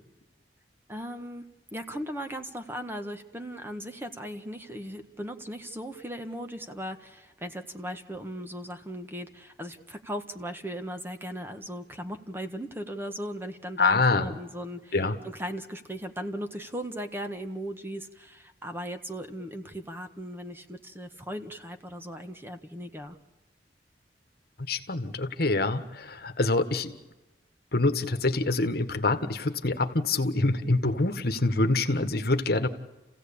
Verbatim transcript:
Ähm, ja, kommt immer ganz drauf an. Also, ich bin an sich jetzt eigentlich nicht ich benutze nicht so viele Emojis, aber wenn es jetzt zum Beispiel um so Sachen geht, also, ich verkaufe zum Beispiel immer sehr gerne, äh, so Klamotten bei Vinted oder so, und wenn ich dann da mit Ah, jemandem so 'n so 'n ja. kleines Gespräch habe, dann benutze ich schon sehr gerne Emojis, aber jetzt so im im Privaten, wenn ich mit, äh, Freunden schreibe oder so, eigentlich eher weniger. Ah, spannend, okay, ja. Also, ich benutze sie tatsächlich eher so im im Privaten. Ich würde es mir ab und zu im im Beruflichen wünschen. Also, ich würde gerne